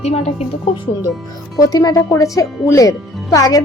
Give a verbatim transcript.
প্রতিমাটা কিন্তু খুব সুন্দর। প্রতিমাটা করেছে উলের। তো আগে